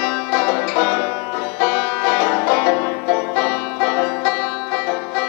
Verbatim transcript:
(no speech)